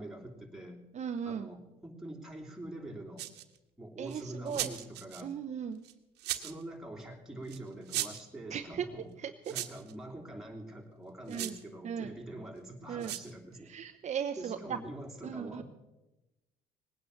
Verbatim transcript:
雨が降ってて、うんうん。あの、本当に台風レベルの、もう大えー、粒の雨すごい。水とかが、うんうん。その中をひゃっキロ以上で飛ばして、しかも、なんか孫か何かかわかんないですうん、けど、テレうん、ビ電話でずっとうん。話してるんですね。えー、ですごい。あ、しかも荷物とうんうん。かも